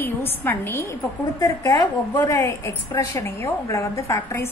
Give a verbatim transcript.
use பண்ணி இப்போ கொடுத்திருக்க ஒவ்வொரு எக்ஸ்பிரஷனையும் உங்களை வந்து ஃபேக்டரைஸ்